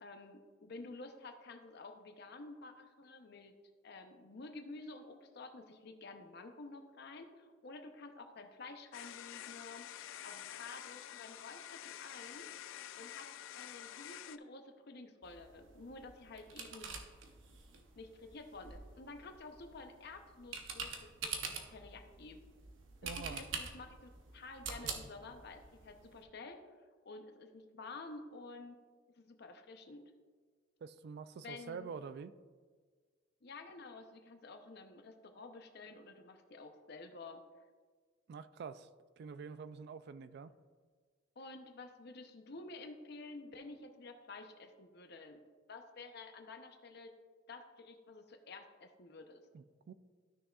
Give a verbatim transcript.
Ähm, wenn du Lust hast, kannst du es auch vegan machen mit ähm, nur Gemüse und Obstsorten. Also ich lege gerne Mango noch rein. Oder du kannst auch dein Fleisch reinlegen, Avocados und dann räuchst du die ein und hast eine riesengroße Frühlingsrolle. Nur, dass sie halt eben nicht frittiert worden ist. Und dann kannst du auch super eine Erdnusssoße für Teriyaki. Das, oh. das mache ich total gerne im Sommer, weil es geht halt super schnell und es ist nicht warm und es ist super erfrischend. Das heißt, du machst das Wenn, auch selber, oder wie? Ja, genau. Also die kannst du auch in einem Restaurant bestellen oder du machst die auch selber. Ach krass, klingt auf jeden Fall ein bisschen aufwendiger. Und was würdest du mir empfehlen, wenn ich jetzt wieder Fleisch essen würde? Was wäre an deiner Stelle das Gericht, was du zuerst essen würdest?